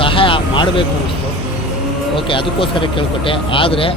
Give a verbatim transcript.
ಸಹಾಯ ಮಾಡಬೇಕು ಅನ್ನಿಸ್ತು. ಓಕೆ, ಅದಕ್ಕೋಸ್ಕರ ಕೇಳ್ಕೊಟ್ಟೆ. ಆದರೆ